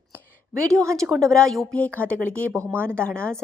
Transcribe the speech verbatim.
video ಹಂಚಿಕೊಂಡವರ UPI ಖಾತೆಗಳಿಗೆ ಬಹುಮಾನದ ಹಣ